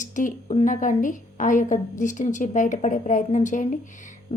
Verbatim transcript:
దిష్టి ఉన్నా కండి ఆ యొక్క దిష్టి నుంచి బయటపడే ప్రయత్నం చేయండి.